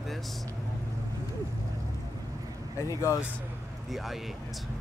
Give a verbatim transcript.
this. And he goes, the I eight.